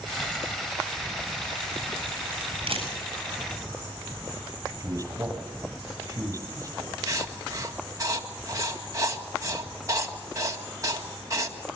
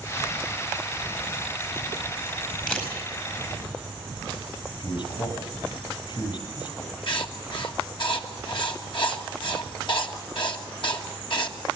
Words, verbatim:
Minus trois. Minus trois.